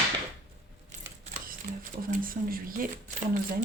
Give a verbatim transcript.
dix-neuf au vingt-cinq juillet pour nos amis.